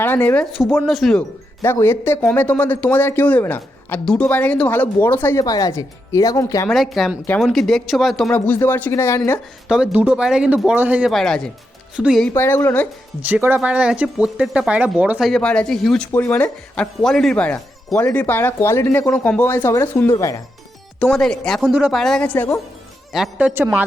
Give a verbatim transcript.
যারা নেবে সুবর্ণ সুযোগ, দেখো এর থেকে কমে তোমাদের তোমাদের আর কেউ দেবে না। আর দুটো পায়রা কিন্তু ভালো বড় সাইজের পায়রা আছে, এরকম ক্যামেরায় কেমন কি দেখছো বা তোমরা বুঝতে পারছো কি না জানি না, তবে দুটো পায়রা কিন্তু বড় সাইজের পায়রা আছে। শুধু এই পায়রাগুলো নয়, যে কটা পায়রা দেখাচ্ছে প্রত্যেকটা পায়রা বড় সাইজের পায়রা আছে, হিউজ পরিমাণে, আর কোয়ালিটির পায়রা কোয়ালিটির পায়রা কোয়ালিটি নিয়ে কোনো কম্প্রোমাইজ হবে না, সুন্দর পায়রা। তোমাদের এখন দুটো পায়রা দেখাচ্ছে, দেখো একটা হচ্ছে